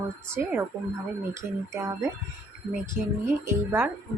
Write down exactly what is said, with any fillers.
হচ্ছে এরকমভাবে মেখে নিতে হবে। মেখে নিয়ে এইবার